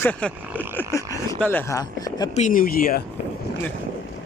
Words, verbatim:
นั่นแหละฮะแฮปปี้นิวเยียร์